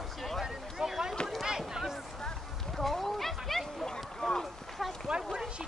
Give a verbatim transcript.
Why wouldn't she